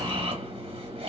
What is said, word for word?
(no speech)